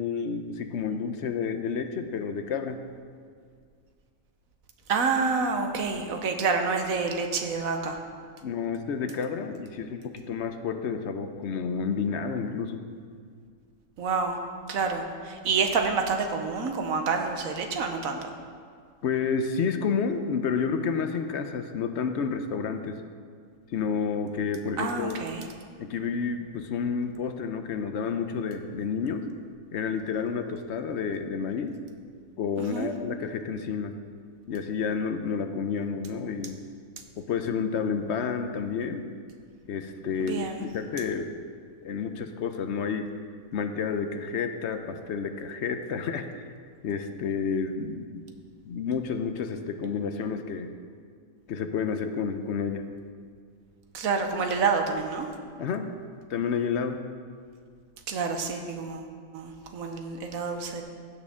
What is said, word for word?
Sí, como el dulce de, de leche, pero de cabra. Ah, ok, ok, claro, no es de leche de vaca. No, este es de cabra y sí es un poquito más fuerte de sabor, como envinado incluso. Wow, claro. ¿Y es también bastante común como acá el dulce de leche o no tanto? Pues sí es común, pero yo creo que más en casas, no tanto en restaurantes, sino que, por Ah, ejemplo, ok. aquí vi pues un postre, ¿no? Que nos daban mucho de, de niños, era literal una tostada de, de maíz con la, la cajeta encima, y así ya no, no la comíamos, ¿no? Y- o puede ser un tabla en pan también, este, y se Bien. hace en muchas cosas, ¿no? Hay malteada de cajeta, pastel de cajeta, este, muchas, muchas este, combinaciones que, que se pueden hacer con, con ella. Claro, como el helado también, ¿no? Ajá, también hay helado. Claro, sí, como, como el helado dulce